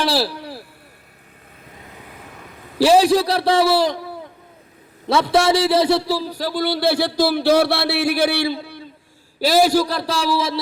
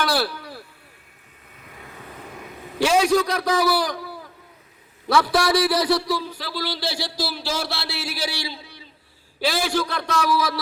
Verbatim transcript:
യേശു കർത്താവ് Naphtali ദേശത്തും Zebulun ദേശത്തും ജോർദാന്റെ ഇരുകരയിലും യേശു കർത്താവ് വന്നു.